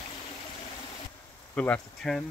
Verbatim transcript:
little after ten.